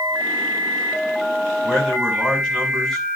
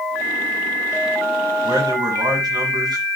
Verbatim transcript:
Where there were large numbers